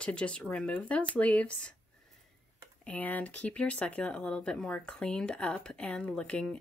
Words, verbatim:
to just remove those leaves and keep your succulent a little bit more cleaned up and looking